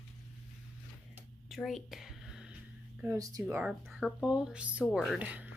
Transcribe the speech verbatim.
Drake goes to our purple sword.